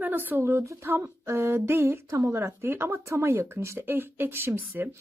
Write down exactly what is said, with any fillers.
Nasıl oluyordu? Tam e, değil, tam olarak değil ama tama yakın. İşte ek, ekşimsi,